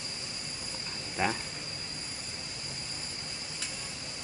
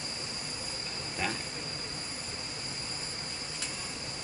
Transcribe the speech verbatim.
Tá?